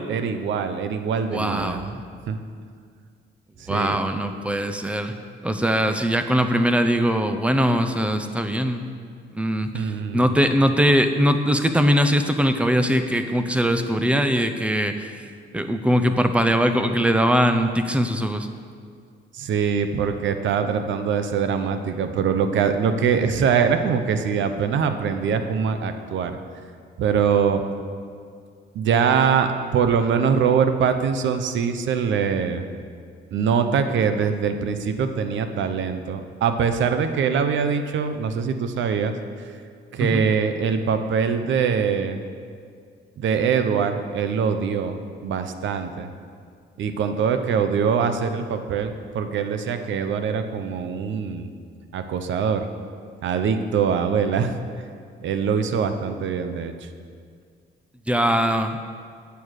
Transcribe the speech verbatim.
era igual, era igual de wow. Sí. Wow, no puede ser. O sea, si ya con la primera digo, bueno, o sea, está bien. Mm, mm. No te, no te, no, es que también hacía esto con el cabello así de que como que se lo descubría y de que eh, como que parpadeaba, como que le daban tics en sus ojos. Sí, porque estaba tratando de ser dramática, pero lo que, lo que, o sea, era como que si apenas aprendía cómo actuar. Pero ya por lo menos Robert Pattinson sí se le nota que desde el principio tenía talento. A pesar de que él había dicho, no sé si tú sabías, que uh-huh. el papel de, de Edward, él lo odió bastante. Y con todo el que odió hacer el papel, porque él decía que Edward era como un acosador, adicto a Bella. Él lo hizo bastante bien, de hecho. Ya